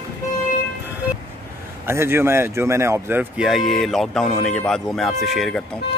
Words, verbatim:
अच्छा जो मैं जो मैंने ऑब्ज़र्व किया ये लॉकडाउन होने के बाद वो मैं आपसे शेयर करता हूँ।